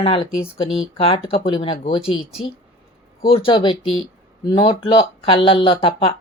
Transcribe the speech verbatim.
ప్రాణాలు తీసుకుని కాటుక పులిమిన గోచి ఇచ్చి కూర్చోబెట్టి నోట్లో కళ్ళల్లో తప్ప